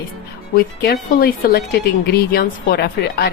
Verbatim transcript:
with carefully selected ingredients for a